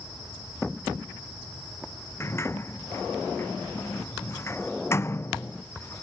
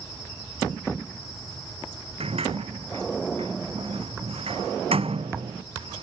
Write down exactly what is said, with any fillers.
(no speech)